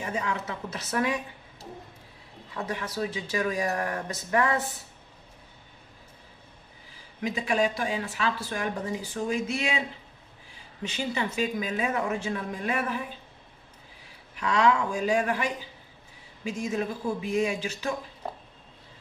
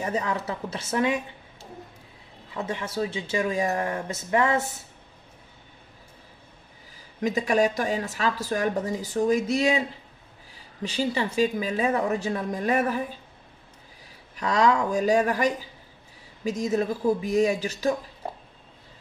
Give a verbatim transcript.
هذا أرتا كنت حصنة هذا حسو ججرو يا بسباس مدة كلايتو إن أصحابتي سؤال بدني يسوي ديان مشين تنفيك من هذا أوريجينال من هذا هاي ها ولا هذا هاي مدي إذا لقى كوبية جرتو